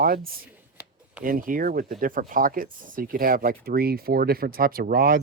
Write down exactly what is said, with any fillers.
rods in here with the different pockets. So you could have like three, four different types of rods.